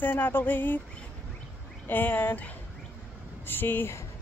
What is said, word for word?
I believe, and she